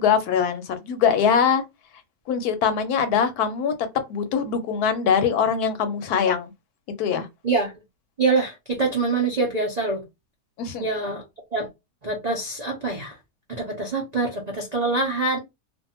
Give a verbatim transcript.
juga freelancer juga ya, kunci utamanya adalah kamu tetap butuh dukungan dari orang yang kamu sayang, itu ya? Iya, iyalah kita cuma manusia biasa loh. Ya ada batas apa ya, ada batas sabar, ada batas kelelahan.